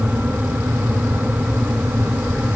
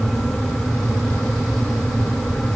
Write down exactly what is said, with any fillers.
(no speech)